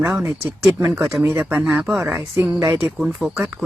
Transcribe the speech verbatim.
เราในจิตจิตมันก็จะมีแต่ปัญหาเพราะอะไรสิ่งใดที่คุณโฟกัส